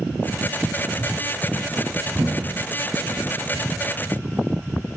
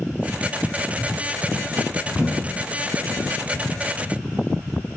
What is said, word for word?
(no speech)